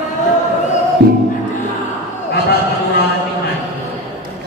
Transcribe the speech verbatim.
Bapak Ketua